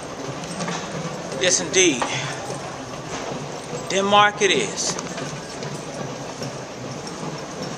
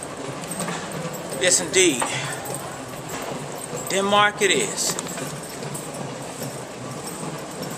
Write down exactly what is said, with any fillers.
Yes, indeed. Denmark it is.